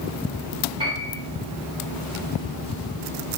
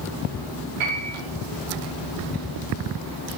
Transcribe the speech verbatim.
(no speech)